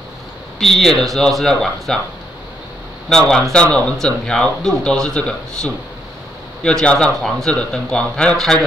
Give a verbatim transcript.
毕业的时候是在晚上。那晚上呢，我们整条路都是这个树，又加上黄色的灯光，它又开得